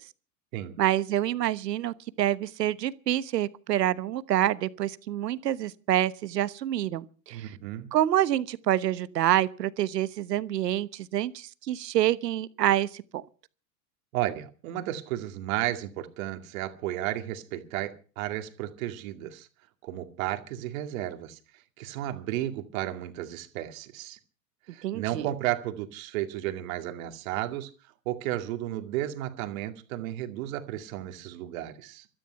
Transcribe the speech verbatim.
sim. Mas eu imagino que deve ser difícil recuperar um lugar depois que muitas espécies já sumiram. Uhum. Como a gente pode ajudar e proteger esses ambientes antes que cheguem a esse ponto? Olha, uma das coisas mais importantes é apoiar e respeitar áreas protegidas, como parques e reservas, que são abrigo para muitas espécies. Não Entendi. comprar produtos feitos de animais ameaçados ou que ajudam no desmatamento também reduz a pressão nesses lugares.